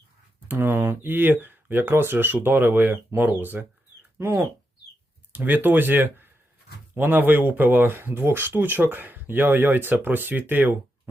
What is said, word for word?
І якраз же ж ударили морози. Ну, в ітозі вона вилупила двох штучок. Я яйця просвітив